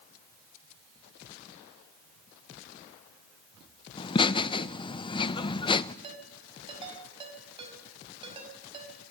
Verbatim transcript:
(no speech)